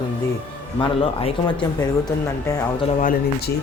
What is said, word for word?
మనలో ఐకమత్యం పెరుగుతుందంటే అవతల వాళ్ళ నుంచి